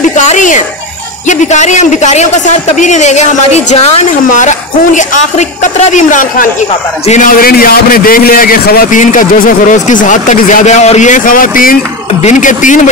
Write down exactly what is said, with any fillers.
भिखारी हैं, ये भिखारी, हम भिखारियों का साथ कभी नहीं देंगे। हमारी जान, हमारा खून, ये आखिरी कतरा भी इमरान खान की खातर है। जी नाज़रीन, ये आपने देख लिया कि खवातीन का जोश व खरोश किस हद तक ज्यादा है और ये खवातीन दिन के तीन